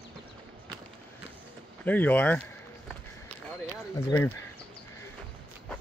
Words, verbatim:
There you are. Howdy, howdy.